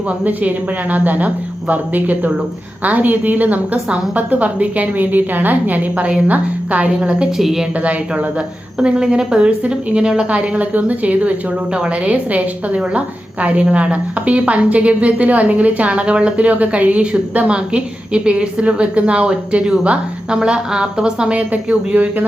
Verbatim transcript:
വന്നു ചേരുമ്പോഴാണ് ആ ധനം വർദ്ധിക്കത്തുള്ളൂ. ആ രീതിയിൽ നമുക്ക് സമ്പത്ത് വർദ്ധിക്കാൻ വേണ്ടിയിട്ടാണ് ഞാൻ ഈ പറയുന്ന കാര്യങ്ങളൊക്കെ ചെയ്യേണ്ടതായിട്ടുള്ളത്. അപ്പൊ നിങ്ങൾ ഇങ്ങനെ പേഴ്സിലും ഇങ്ങനെയുള്ള കാര്യങ്ങളൊക്കെ ഒന്ന് ചെയ്തു വെച്ചോളൂ കേട്ടോ. വളരെ ശ്രേഷ്ഠതയുള്ള കാര്യങ്ങളാണ്. അപ്പൊ ഈ പഞ്ചഗവ്യത്തിലോ അല്ലെങ്കിൽ ചാണകവെള്ളത്തിലോ ഒക്കെ കഴുകി ശുദ്ധമാക്കി ഈ പേഴ്സിൽ വെക്കുന്ന ആ ഒറ്റ രൂപ നമ്മൾ ആർത്തവ സമയത്തൊക്കെ ഉപയോഗിക്കുന്ന